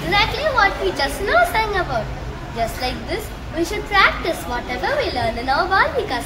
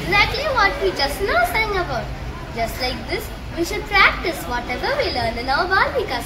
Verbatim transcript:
Exactly what we just now sang about. Just like this, we should practice whatever we learn in our Balvika